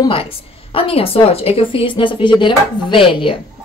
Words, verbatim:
mais. A minha sorte é que eu fiz nessa frigideira velha.